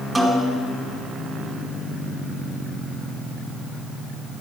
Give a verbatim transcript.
(no speech)